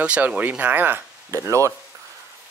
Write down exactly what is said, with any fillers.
Nước sơn của Liêm Thái mà, định luôn.